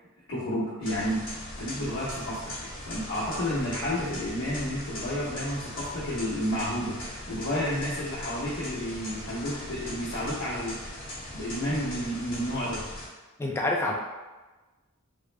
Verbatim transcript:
تخرج يعني تبتدي تغير ثقافتك. اعتقد ان الحل في الادمان ان انت تغير دايما ثقافتك المعهوده وتغير الناس اللي حواليك اللي بيخلوك اللي بيساعدوك على الادمان من النوع ده. انت عارف عبد